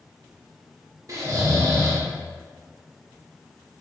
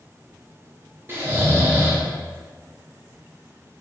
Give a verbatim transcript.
(no speech)